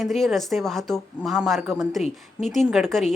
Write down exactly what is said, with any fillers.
केंद्रीय रस्ते वाहतूक महामार्ग मंत्री नितीन गडकरी